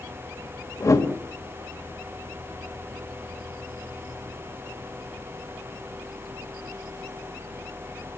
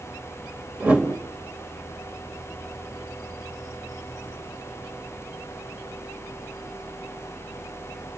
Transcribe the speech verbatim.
(no speech)